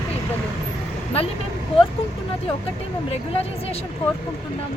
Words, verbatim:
ఇవ్వలేదు. మళ్ళీ మేము కోరుకుంటున్నది ఒక్కటే, మేము రెగ్యులరైజేషన్ కోరుకుంటున్నాము.